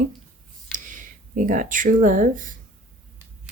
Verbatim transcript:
We got True Love,